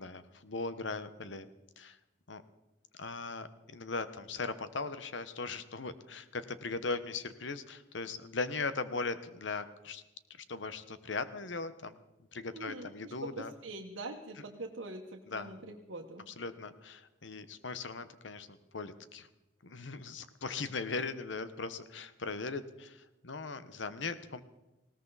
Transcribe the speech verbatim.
Да, в футбол играю или, ну, а, иногда там с аэропорта возвращаюсь тоже, чтобы как-то приготовить мне сюрприз. То есть для нее это более т- для ш- чтобы что-то приятное сделать, там, приготовить там Мгм. еду, Чтоб да. успеть, да, те М, подготовиться к Да, твоему приходу. абсолютно. И с моей стороны это, конечно, более таких с плохим намерением, наверное, просто проверить. Но, не знаю, мне это